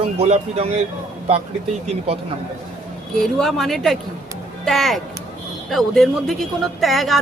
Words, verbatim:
এবং গোলাপি রঙের পাকড়িতেই তিনি পথ নামবেন। গেরুয়া মানেটা কি? ত্যাগ। তা ওদের মধ্যে কি কোনো ত্যাগ